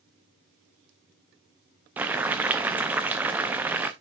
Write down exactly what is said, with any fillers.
(no speech)